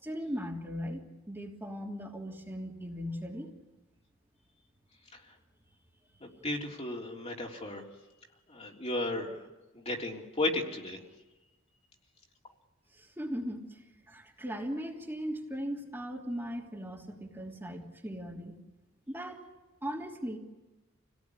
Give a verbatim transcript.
still matter, right? They form the ocean eventually. A beautiful metaphor. Uh, you are getting poetic today. Climate change brings out my philosophical side clearly. But honestly,